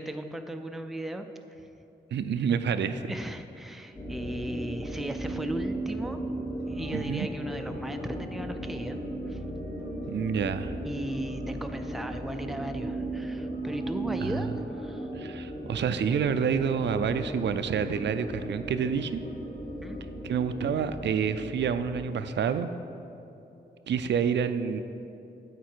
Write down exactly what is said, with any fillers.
te comparto algunos videos. Me parece. Y sí, ese fue el último. Y yo diría que uno de los más entretenidos a los que he ido. Ya. Y tengo pensado igual ir a varios. ¿Pero y tú has ido? Ah. O sea, sí, yo la verdad he ido a varios igual. O sea, del Eladio Carrión que te dije, que me gustaba, eh, fui a uno el año pasado. Quise ir al,